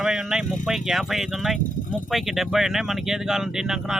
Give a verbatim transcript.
అరవై ఉన్నాయి, ముప్పైకి యాభై ఐదు ఉన్నాయి, ముప్పైకి డెబ్బై ఉన్నాయి. మనకి ఏది కావాలంటే ఎన్ని అంకణాలు